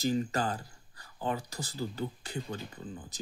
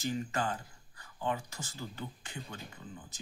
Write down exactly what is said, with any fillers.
চিন্তার অর্থ শুধু দুঃখে পরিপূর্ণ।